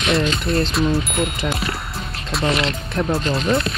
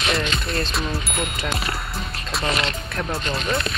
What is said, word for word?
Tu jest mój kurczak kebabowy.